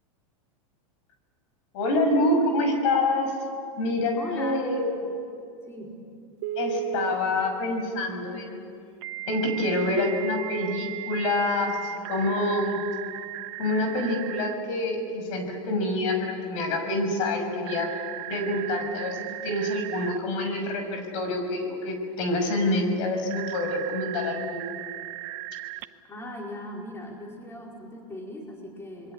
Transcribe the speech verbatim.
Hola Lu, ¿cómo estás? Mira Hola, que sí. estaba pensando en, en que quiero ver alguna película, así como, como una película que, que sea entretenida, pero que me haga pensar y quería preguntarte a ver si tú tienes alguna como en el repertorio que, o que tengas en mente, a ver si me puedes recomendar alguna. Ah, ya, mira, yo sí veo bastantes pelis, así que